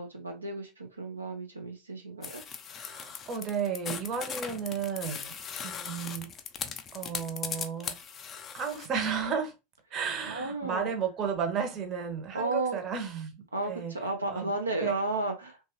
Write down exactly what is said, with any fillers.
좀 만들고 싶은 그런 마음이 좀 있으신가요? 어, 네. 이왕이면은 음, 어, 한국 사람 아, 마늘 먹고도 만날 수 있는 한국 어, 사람. 아, 네, 그쵸. 아, 마, 만, 마늘. 네, 아,